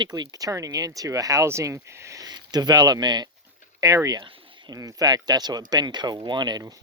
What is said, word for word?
basically turning into a housing development area. In fact, that's what Benco wanted.